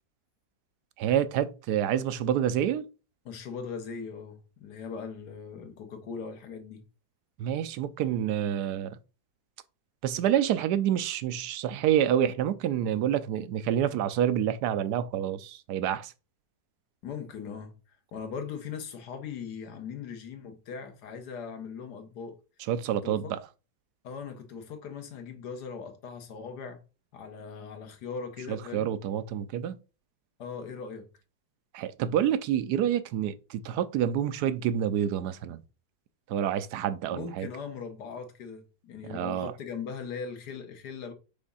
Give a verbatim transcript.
هات هات عايز مشروبات غازية. مشروبات غازية، اه، اللي هي بقى الكوكاكولا والحاجات دي. ماشي ممكن آه، بس بلاش الحاجات دي، مش مش صحية قوي. احنا ممكن بقول لك ن- نخلينا في العصاير باللي احنا عملناه وخلاص، هيبقى احسن. ممكن، اه. وانا برضو في ناس صحابي عاملين رجيم وبتاع، فعايز اعمل لهم اطباق. شوية كنت سلطات بفكر بقى. اه انا كنت بفكر مثلا اجيب جزرة واقطعها صوابع على على خيارة كده، شوية خيار فاهم؟ وطماطم وكده. اه، ايه رأيك؟ ح- طب بقول لك ايه، ايه رأيك ن- ت- تحط جنبهم شوية جبنة بيضة مثلا، طب لو عايز تحدق ولا ممكن، حاجة. اه، مربعات كده يعني، اه. واحط جنبها اللي هي الخل خلة